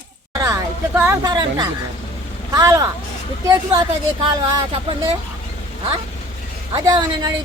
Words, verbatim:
గోడతారంట కాలువ ఇట్టేసి పోతుంది కాలువ చెప్పండి అదేమని